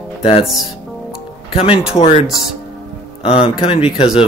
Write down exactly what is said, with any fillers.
that's coming towards, um, coming because of